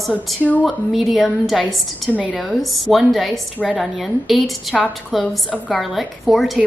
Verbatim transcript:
So two medium diced tomatoes, one diced red onion, eight chopped cloves of garlic, four tablespoons